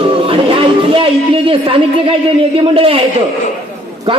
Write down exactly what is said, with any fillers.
आणि ह्या इथल्या इथले जे स्थानिक जे काही जे नेते मंडळी आहेत